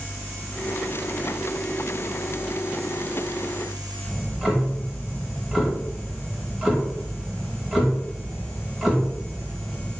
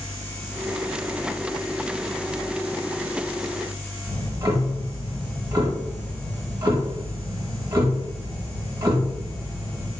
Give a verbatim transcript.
(no speech)